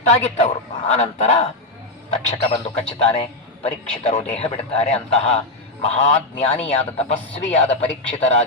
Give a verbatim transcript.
ಆಗಿತ್ತು ಅವರು. ಆ ನಂತರ ತಕ್ಷಕ ಬಂದು ಕಚ್ಚುತ್ತಾನೆ. ಪರೀಕ್ಷಿತರು ದೇಹ ಬಿಡುತ್ತಾರೆ. ಅಂತಹ ಮಹಾಜ್ಞಾನಿಯಾದ ತಪಸ್ವಿಯಾದ ಪರೀಕ್ಷಿತರ